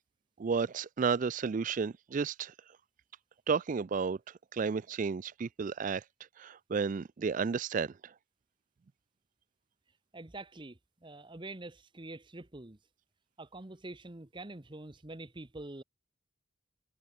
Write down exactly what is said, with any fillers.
What's another solution? Just talking about climate change, people act when they understand. Exactly. Uh, awareness creates ripples. A conversation can influence many people